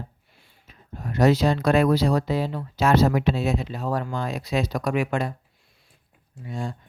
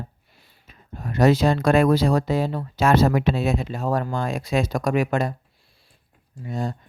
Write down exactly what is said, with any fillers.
Registration કરાવ્યું છે હોતે એનું ચારસો મીટરની રેસ એટલે સવારમાં એક્સરસાઇઝ તો કરવી પડે. ને